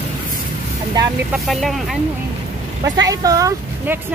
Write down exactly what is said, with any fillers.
Ang dami pa palang ano eh. Basta ito, next